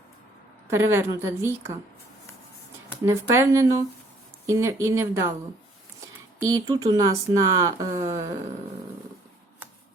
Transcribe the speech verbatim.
Перевернута двійка. Невпевнено і, не, і невдало. І тут у нас на е,